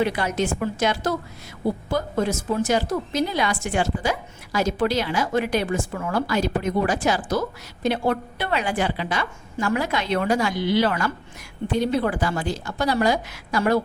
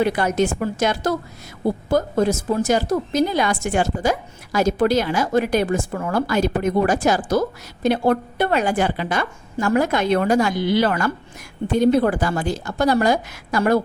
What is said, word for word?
ഒരു കാൽ ടീസ്പൂൺ ചേർത്തു, ഉപ്പ് ഒരു സ്പൂൺ ചേർത്തു, പിന്നെ ലാസ്റ്റ് ചേർത്തത് അരിപ്പൊടിയാണ്. ഒരു ടേബിൾ സ്പൂണോളം അരിപ്പൊടി കൂടെ ചേർത്തു. പിന്നെ ഒട്ടും വെള്ളം ചേർക്കണ്ട, നമ്മൾ കൈ കൊണ്ട് നല്ലോണം തിരുമ്പി കൊടുത്താൽ മതി. അപ്പോൾ നമ്മൾ നമ്മൾ